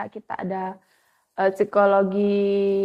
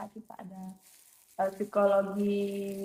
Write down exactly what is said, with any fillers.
kita ada uh, psikologi